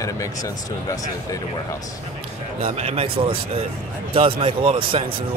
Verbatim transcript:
and it makes sense to invest in a data warehouse. No, it makes a lot of, it does make a lot of sense. And